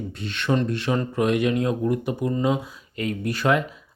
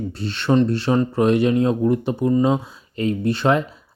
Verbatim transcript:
ভীষণ ভীষণ প্রয়োজনীয় গুরুত্বপূর্ণ এই বিষয়।